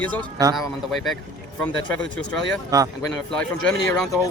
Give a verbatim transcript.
years old, yeah. and now I'm on the way back from the travel to Australia. Ah. And when I fly from Germany around the whole